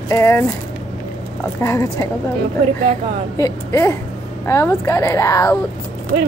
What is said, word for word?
And I was kind of tangled up. I'm gonna put it back on. It, it, I almost got it out. Wait a minute.